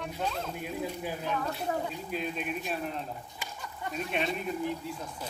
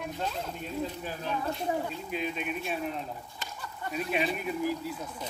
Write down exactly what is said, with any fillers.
कहनी कहनी कैमरा कहनी मेरे कहनी कैमरा ना लाओ कहनी कहनी गुरमीत की सस्स है